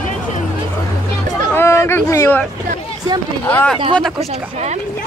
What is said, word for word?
О, как мило. Всем привет. А, да, вот окошечко.